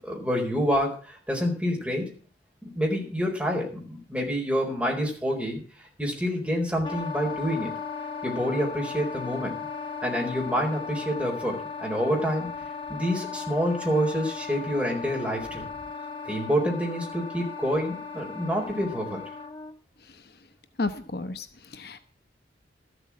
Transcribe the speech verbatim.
uh, where you work doesn't feel great, maybe you're tired, maybe your mind is foggy, you still gain something by doing it. Your body appreciates the moment, and, and your mind appreciates the effort. And over time, these small choices shape your entire life too. The important thing is to keep going, uh, not to be perfect. Of course.